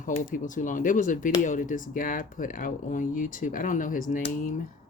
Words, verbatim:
hold people too long. There was a video that this guy put out on YouTube. I don't know his name.